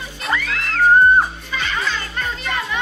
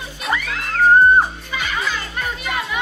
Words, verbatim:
(no speech)